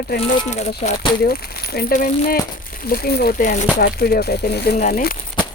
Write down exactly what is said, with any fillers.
Trend అవుతుంది కదా short video, వెంట వెంటనే బుకింగ్ అవుతాయండి షార్ట్ వీడియోకి అయితే నిజంగానే.